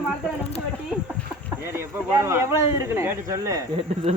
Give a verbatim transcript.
மரத்துல நம்பி வெட்டி எவ்வளவு இருக்குன்னு கேட்டு சொல்லு.